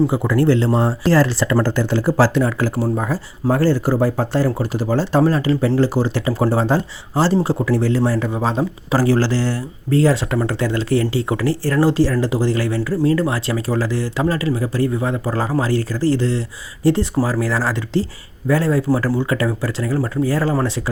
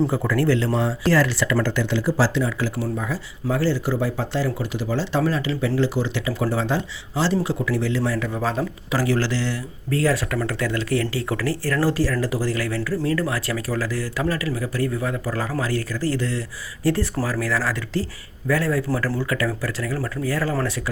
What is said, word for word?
திமுக கூட்டணி வெல்லுமா? பீகாரில் சட்டமன்ற தேர்தலுக்கு பத்து நாட்களுக்கு முன்பாக மகளிருக்கு ரூபாய் பத்தாயிரம் கொடுத்தது போல தமிழ்நாட்டிலும் பெண்களுக்கு ஒரு திட்டம் கொண்டு வந்தால் அதிமுக கூட்டணி வெல்லுமா என்ற விவாதம் தொடங்கியுள்ளது. பீகார் சட்டமன்ற தேர்தலுக்கு என்டிஏ கூட்டணி இருநூத்தி இரண்டு தொகுதிகளை வென்று மீண்டும் ஆட்சி அமைக்க உள்ளது. தமிழ்நாட்டில் மிகப்பெரிய விவாத பொருளாக மாறியிருக்கிறது. இது நிதிஷ்குமார் மீதான அதிருப்தி, வேலைவாய்ப்பு மற்றும் உள்கட்டமைப்பு பிரச்சனைகள் மற்றும் ஏராளமான சிக்கல்